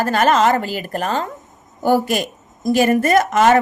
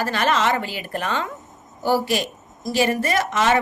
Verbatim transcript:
அதனால ஆறை வெளியே எடுக்கலாம். ஓகே, இங்க இருந்து ஆறை